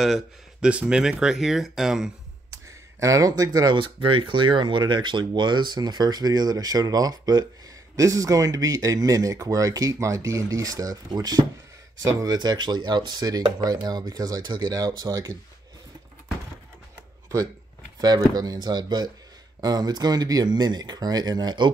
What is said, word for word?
uh, this Mimic right here. Um, and I don't think that I was very clear on what it actually was in the first video that I showed it off, but this is going to be a Mimic where I keep my D and D stuff, which some of it's actually out sitting right now because I took it out so I could put fabric on the inside. But um, it's going to be a Mimic, right? And I open